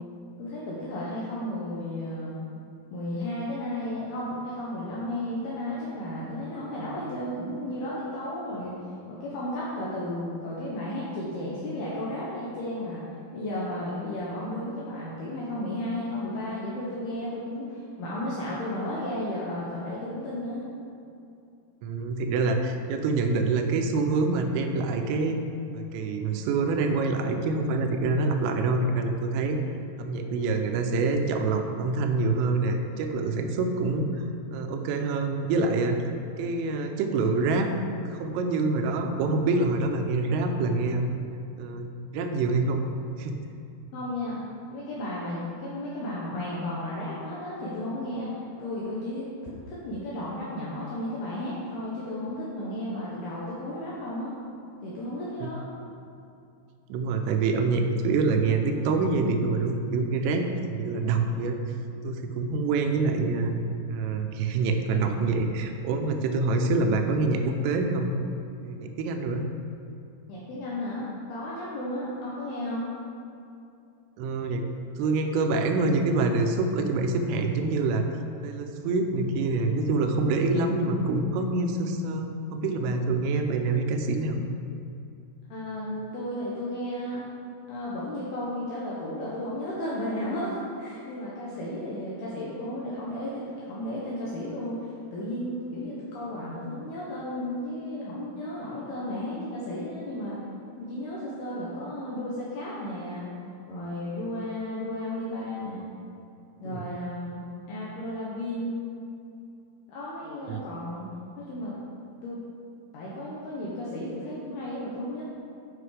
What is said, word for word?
Tôi thấy là chắc là hai không một hai tới nay, không, hai không một lăm hay tới nay chắc là tôi thấy nó không hề đổi hết trơn, cũng như đó tiết tấu rồi, rồi cái phong cách rồi từ rồi cái bài hát chẹt chẹt xíu vài câu rap nó y chang mà. Bây giờ mà bây giờ mà ông đưa cái bài mà kiểu hai không một hai, hai không một ba vậy tôi, tôi nghe tôi cũng, mà ông nó xạo tôi mà nói ra giờ gần đây tôi cũng tin nữa. Ừ, thiệt ra là do tôi nhận định là cái xu hướng mà đem lại cái thời kỳ hồi xưa nó đang quay lại, chứ không phải là thiệt ra nó lặp lại đâu. Thiệt ra là tôi thấy âm nhạc bây giờ người ta sẽ chọn lọc âm thanh nhiều hơn nè, chất lượng sản xuất cũng ờ, ok hơn, với lại ờ, cái ờ, chất lượng rap không có như hồi đó. Ủa không biết là hồi đó bà nghe rap là nghe ờ, rap nhiều hay không? Không nha, mấy cái bài mà cái mấy cái bài mà hoàn toàn là rap hết á thì tôi không nghe. Tôi thì tôi chỉ thích thích những cái đoạn rap nhỏ trong những cái bài hát thôi, chứ tôi không thích mà nghe bài từ đầu tới cuối rap không á, thì tôi không thích cái đó. Đúng rồi, tại vì âm nhạc chủ yếu là nghe tiết tấu với giai điệu mà, đúng không? Kiểu nghe rap thì như là đọc vậy đó. Tôi thì cũng không quen với lại à, à, nghe nhạc và đọc như vậy. Ủa mà cho tôi hỏi xíu là bà có nghe nhạc quốc tế không? Nghe nhạc tiếng Anh rồi đó. Nhạc tiếng Anh hả? Có chắc luôn á, ông có nghe không? Ờ, nhạc tôi nghe cơ bản thôi, những cái bài đề xuất ở trên bảng xếp hạng giống như là Taylor Swift này kia nè, nói chung là không để ý lắm nhưng mà cũng có nghe sơ sơ. Không biết là bà thường nghe bài nào hay ca sĩ nào? À, tôi thì tôi nghe, à, vẫn như câu trả lời cũ là tôi không nhớ tên bài nào hết. Nhưng mà ca sĩ thì ca sĩ thì tôi không có để không để ý tên không để ý tên ca sĩ luôn. Tự nhiên kiểu như tôi câu hoài mà tôi không nhớ tên, chứ không nhớ nổi tên bài hát với ca sĩ á. Nhưng mà tôi chỉ nhớ sơ sơ là có Doja Cat nè, rồi Dua Dua Lipa nè, Ừ. rồi um, Avril Lavigne đó mấy, ờ, còn nói chung là tôi, tại có có nhiều ca sĩ tôi thấy cũng hay á mà tôi không nhớ.